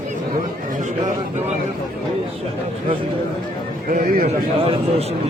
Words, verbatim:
Nasıl geldin? İyi yapın.